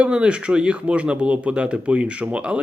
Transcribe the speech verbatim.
Впевнений, що їх можна було подати по-іншому, але